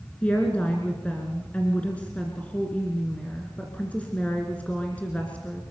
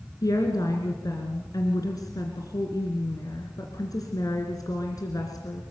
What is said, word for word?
Pierre dined with them and would have spent the whole evening there, but Princess Mary was going to vespers